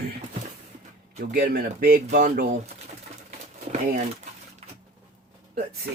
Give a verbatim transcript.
You'll get them in a big bundle. And let's see.